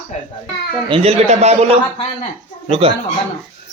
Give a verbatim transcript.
Angel बेटा bye बोलो, रुको।